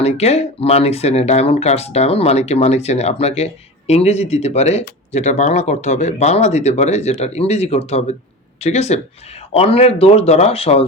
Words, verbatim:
মানিককে মানিক চেনে, diamond cuts diamond, মানিককে মানিক চেনে। আপনাকে ইংরেজি দিতে পারে, যেটা বাংলা করতে হবে, বাংলা দিতে পারে, যেটা ইংরেজি করতে হবে, ঠিক আছে। অন্যের দোষ ধরা সহজ